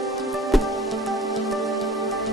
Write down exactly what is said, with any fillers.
(no speech)